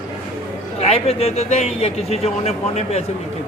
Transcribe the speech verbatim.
किराए पे दे देते हैं या किसी से उन्हें पौने पैसे लिखे